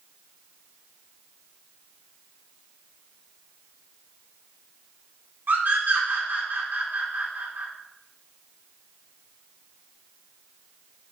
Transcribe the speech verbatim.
(no speech)